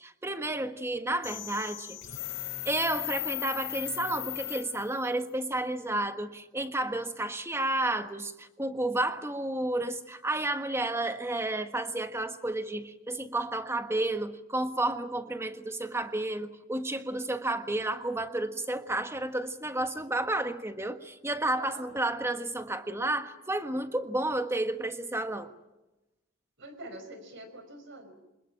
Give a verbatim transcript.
Primeiro que, na verdade, eu frequentava aquele salão, porque aquele salão era especializado em cabelos cacheados, com curvaturas. Aí a mulher ela, é, fazia aquelas coisas de assim, cortar o cabelo conforme o comprimento do seu cabelo, o tipo do seu cabelo, a curvatura do seu cacho, era todo esse negócio babado, entendeu? E eu tava passando pela transição capilar, foi muito bom eu ter ido para esse salão. Mas pera, você tinha quantos anos?